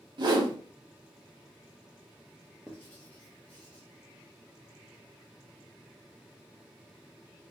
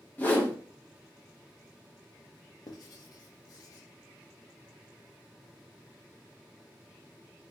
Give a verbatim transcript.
(no speech)